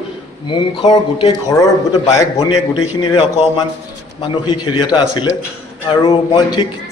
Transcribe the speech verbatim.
মুংখৰ গোটেই ঘৰৰ গোটেই বায়েক ভনীয়েক গোটেইখিনিৰে অকণমান মানসিক হেৰি এটা আছিলে আৰু মই ঠিক